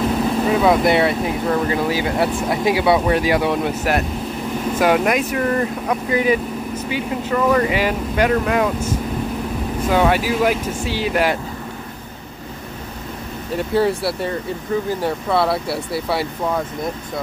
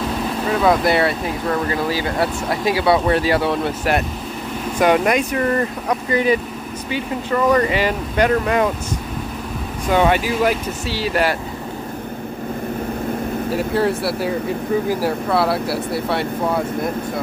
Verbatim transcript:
Right about there, I think, is where we're going to leave it. That's, I think, about where the other one was set. So, nicer, upgraded speed controller and better mounts. So, I do like to see that it appears that they're improving their product as they find flaws in it. So,